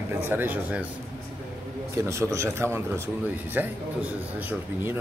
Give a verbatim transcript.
Pensar ellos es que nosotros ya estamos entre el segundo y dieciséis, entonces ellos vinieron